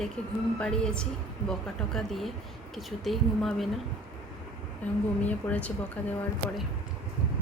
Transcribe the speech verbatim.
দেখে ঘুম পাড়িয়েছি বকা টকা দিয়ে, কিছুতেই ঘুমাবে না, ঘুমিয়ে পড়েছে বকা দেওয়ার পরে।